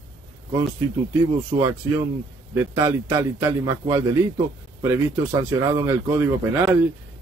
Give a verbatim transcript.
constitutivo su acción de tal y tal y tal y más cual delito, previsto sancionado en el Código Penal,